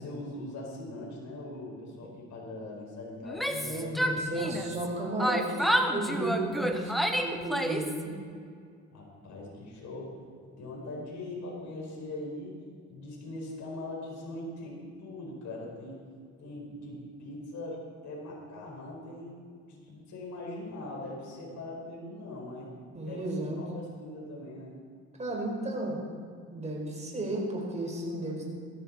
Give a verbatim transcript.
os, os assinantes, né? O pessoal que paga mensalidade. mister Penis, I found you a good hiding place. Rapaz, que show. Tem vontade de ir pra conhecer aí. Diz que nesse camarotezão aí tem tudo, cara. Tem, tem de pizza até macarrão, tem de tudo que você imaginar. Deve ser barato mesmo não, mas Sim, deve ser bom exato. as comidas também, né? Cara, então, deve ser, porque assim, deve